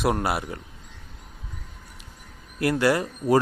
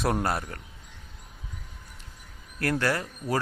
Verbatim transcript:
சொன்னார்கள். இந்த